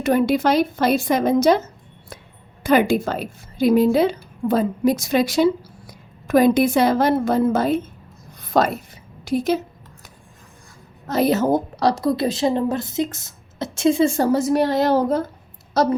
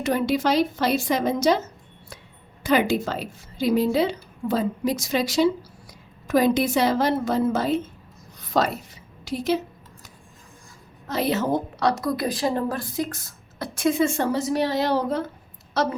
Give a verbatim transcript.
twenty-five, five seven जा thirty-five, remainder one, mixed fraction twenty-seven one by five। ठीक है, I hope आपको question number six अच्छे से समझ में आया होगा। अब